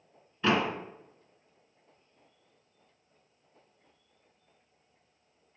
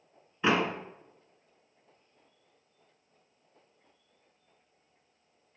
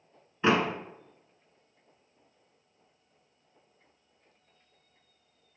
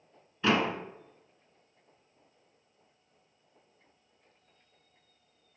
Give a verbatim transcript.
(no speech)